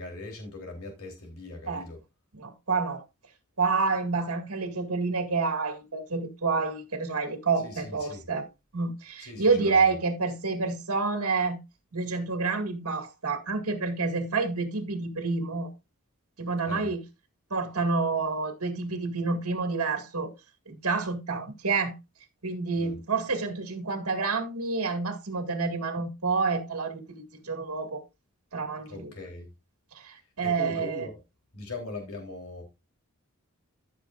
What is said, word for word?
recento che la mia testa e via, Eh, capito? no, qua no. Qua in base anche alle ciotoline che hai, penso che tu hai, che ne so, hai le Sì, coppe sì, sì. forse. Mm. Sì, sì, Io ce l'ho, ce direi l'ho. che per sei persone duecento grammi basta, anche perché se fai due tipi di primo, tipo da Eh, noi portano due tipi di Pinot Primo diverso, già sono tanti, eh. Quindi mm. forse centocinquanta grammi al massimo te ne rimane un po' e te la riutilizzi il giorno dopo, te la mangi. Ok. E comunque Eh, uno, diciamo, l'abbiamo